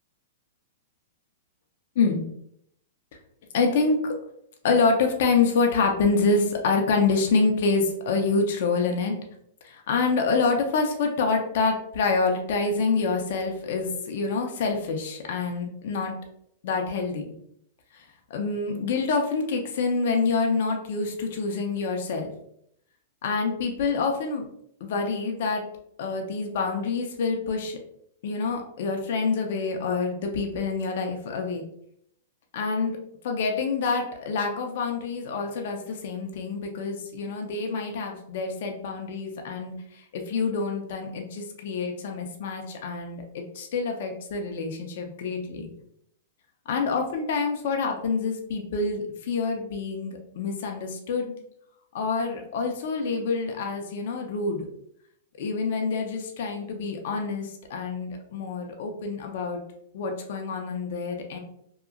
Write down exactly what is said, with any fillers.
Hmm. I think a lot of times what happens is our conditioning plays a huge role in it. And a lot of us were taught that prioritizing yourself is, you know, selfish and not that healthy. Um, guilt often kicks in when you're not used to choosing yourself. And people often worry that uh, these boundaries will push, you know, your friends away or the people in your life away. And forgetting that lack of boundaries also does the same thing, because you know they might have their set boundaries, and if you don't, then it just creates a mismatch and it still affects the relationship greatly. And oftentimes what happens is people fear being misunderstood or also labeled as, you know, rude, even when they're just trying to be honest and more open about what's going on on their end.